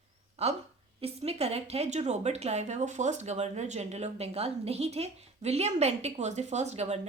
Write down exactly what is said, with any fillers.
अब इसमें करेक्ट है, जो रॉबर्ट क्लाइव है वो first governor general of Bengal नहीं थे। William Bentinck was the first governor